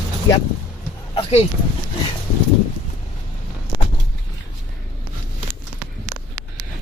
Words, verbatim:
Yep. Okay.